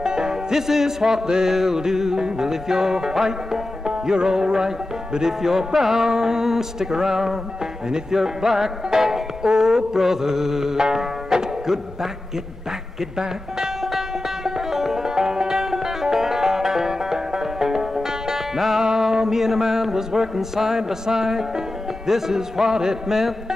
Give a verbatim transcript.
This is what they'll do. Well, if you're white, you're all right. But if you're brown, stick around. And if you're black, oh, brother, good back, get back, get back. Now, me and a man was working side by side. This is what it meant.